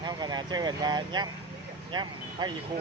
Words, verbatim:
เท่ากันนะเจอกันว่าย่ำย่ำพระอีคู